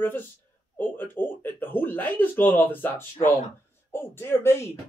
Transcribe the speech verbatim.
Rufus, oh, oh, the whole line has gone off. Is that strong? Oh dear me.